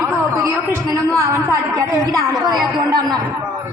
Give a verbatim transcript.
ഗോപികയോ കൃഷ്ണനൊന്നും ആവാൻ സാധിക്കാത്ത എനിക്ക് ഡാൻസ് അറിയാത്തതുകൊണ്ടാണ്.